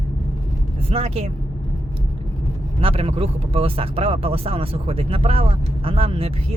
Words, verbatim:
знаки, напрямок руху по полосах. Права полоса у нас уходить направо, а нам необхідно